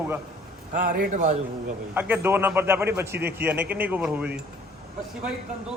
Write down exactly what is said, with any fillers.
ਹੋਊਗਾ ਹਾਂ ਰੇਟ ਬਾਜੂ ਹੋਊਗਾ ਬਾਈ। ਅੱਗੇ ਦੋ ਨੰਬਰ ਤੇ ਆਪਣੀ ਬੱਚੀ ਦੇਖੀ ਜਾਂਦੇ, ਕਿੰਨੀ ਕੁ ਉਮਰ ਹੋਊਗੀ ਜੀ ਬੱਚੀ ਬਾਈ? ਦੰਦੋ